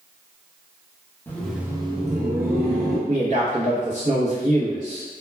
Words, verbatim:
We adopted the Snow's views.